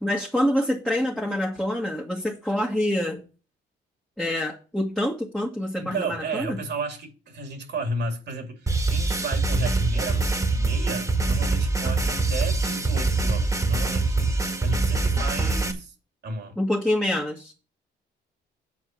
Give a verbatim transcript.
Mas quando você treina para maratona, você corre é, o tanto quanto você corre na Então, é, o maratona? pessoal acha que, que a gente corre, mas, por exemplo, quem vai correr a primeira meia, normalmente corre até dezoito quilômetros. Normalmente a gente sempre faz. É uma, Um pouquinho menos.